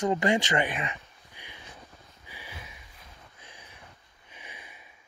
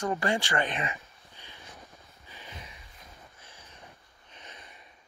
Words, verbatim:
little bench right here.